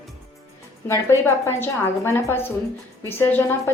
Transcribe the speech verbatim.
Ganpati बाप्पांच्या आगमनापासून विसर्जनापर्यंत